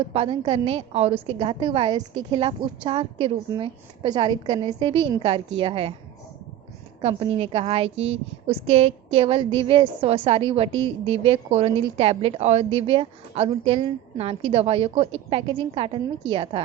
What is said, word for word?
उत्पादन करने और उसके घातक वायरस के खिलाफ उपचार के रूप में प्रचारित करने से भी इनकार किया है। कंपनी ने कहा है कि उसके केवल दिव्य स्वसारीवटी, दिव्य कोरोनिल टैबलेट और दिव्य अरुटेल नाम की दवाइयों को एक पैकेजिंग कार्टन में किया था।